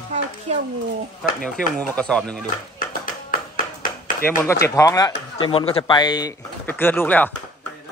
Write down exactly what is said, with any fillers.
ข้าวเคี่ยวงูข้าวเหนียวเคี่ยวงูมากระสอบหนึ่งดูเจมนก็เจ็บท้องแล้วเจมนก็จะไปไปเกิดลูกแล้ว